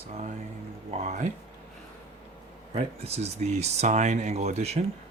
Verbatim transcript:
Sine y, right? This is the sine angle addition.